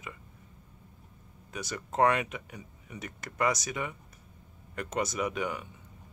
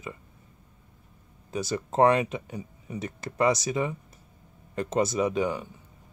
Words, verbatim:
There's a current in, in the capacitor, it causes the